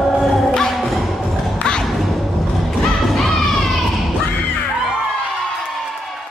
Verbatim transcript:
(no speech)